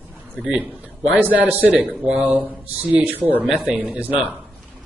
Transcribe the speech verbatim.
Agreed. Why is that acidic while C H four, methane, is not?